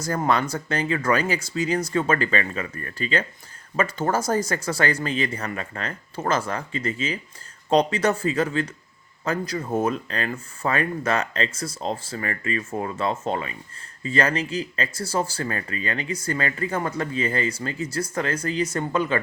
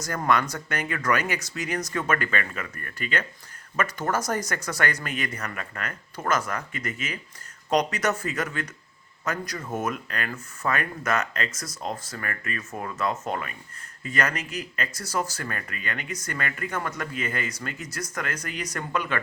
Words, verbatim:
से हम मान सकते हैं कि ड्राइंग एक्सपीरियंस के ऊपर डिपेंड करती है, ठीक है। बट थोड़ा सा इस एक्सरसाइज में ये ध्यान रखना है थोड़ा सा कि देखिए, copy the figure with punch hole and find the axis of symmetry for the following, यानी कि एक्सिस ऑफ सिमेट्री यानी कि सिमेट्री का मतलब ये है इसमें कि जिस तरह से ये सिंपल कट